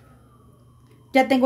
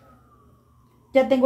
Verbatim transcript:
Ya tengo